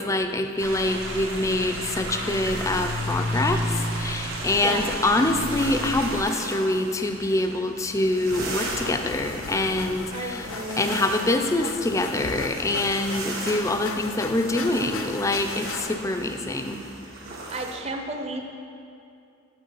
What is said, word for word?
Like, I feel like we've made such good uh, progress, and honestly, how blessed are we to be able to work together and and have a business together and do all the things that we're doing. Like, it's super amazing. I can't believe